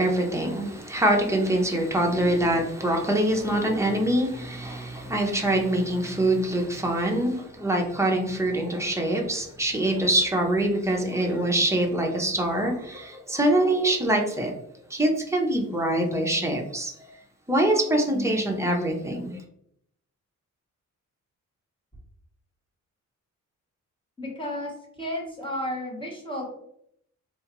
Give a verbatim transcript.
Everything. How to convince your toddler that broccoli is not an enemy. I've tried making food look fun, like cutting fruit into shapes. She ate a strawberry because it was shaped like a star. Suddenly, she likes it. Kids can be bribed by shapes. Why is presentation everything? Because kids are visual